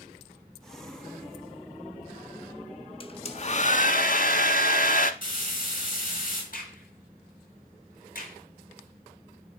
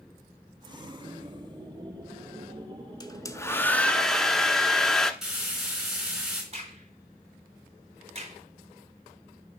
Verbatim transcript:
(no speech)